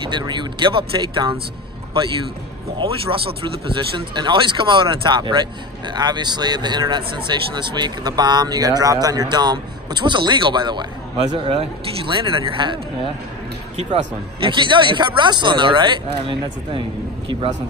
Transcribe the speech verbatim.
you did where you would give up takedowns, but you always wrestle through the positions and always come out on top, yeah. right? Obviously, the internet sensation this week, the bomb, you got yeah, dropped yeah, on your yeah. dome, which was illegal, by the way. Was it really? Dude, you landed on your head. Yeah. Keep wrestling. You keep, no, you kept wrestling, yeah, though, right? I mean, that's the thing. You keep wrestling.